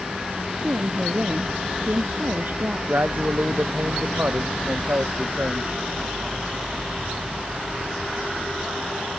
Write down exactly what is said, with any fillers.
Sim, again, being punished, yeah. Gradually, the pain departed, and Paris returned.